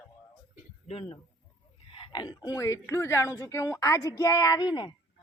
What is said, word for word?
Don't know. અને હું એટલું જાણું છું કે હું આ જગ્યાએ આવીને